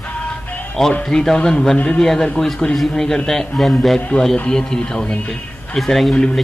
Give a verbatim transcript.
और three thousand one पे भी अगर कोई इसको रिसीव नहीं करता है देन बैक टू आ जाती है थ्री थाउजेंड पे। इस तरह की